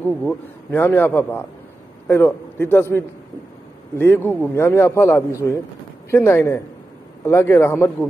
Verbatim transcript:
Google, Miamia Papa. I don't did us with Legu, Miamia Palabi, Pinine, Alage Rahmat Gum.